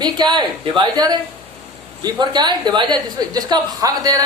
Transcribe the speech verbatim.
B क्या है? Divisor है। बी फॉर क्या है? डिवाइजर, जिसका भाग दे रहे हैं।